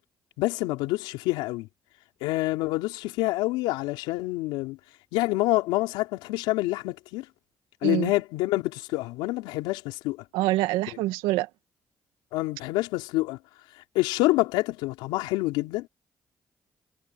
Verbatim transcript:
بس ما بدوسش فيها قوي. آه، ما بدوسش فيها قوي علشان آم، يعني ماما ماما ساعات ما بتحبش تعمل اللحمه كتير، لان امم. هي دايما بتسلقها وانا ما بحبهاش مسلوقه. اه لا، اللحمه مسلوقه لا. انا ما بحبهاش مسلوقه. الشوربه بتاعتها بتبقى طعمها حلو جدا.